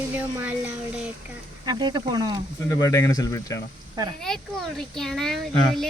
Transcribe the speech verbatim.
അവിടെയൊക്കെ പോണോ? ബർത്ത്ഡേ എങ്ങനെ സെലിബ്രേറ്റ് ചെയ്യണം?